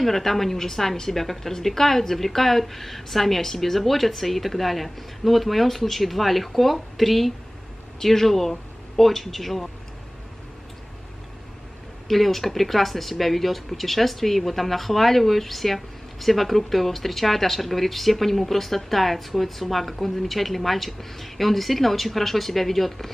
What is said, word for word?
там они уже сами себя как-то развлекают, завлекают, сами о себе заботятся и так далее. Ну вот в моем случае два легко, три тяжело, очень тяжело. Леушка прекрасно себя ведет в путешествии, его там нахваливают все, все вокруг, кто его встречает. Ашер говорит, все по нему просто тают, сходят с ума, как он замечательный мальчик. И он действительно очень хорошо себя ведет.